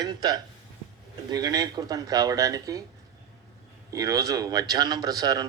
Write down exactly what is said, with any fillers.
ఇంత దిగణీకృతం కావడానికి ఈరోజు మధ్యాహ్నం ప్రసారం